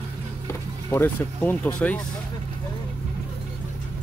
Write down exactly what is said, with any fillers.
por ese punto seis.